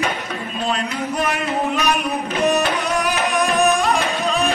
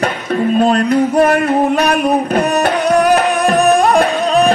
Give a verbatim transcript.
মইনু গৈ ওলালো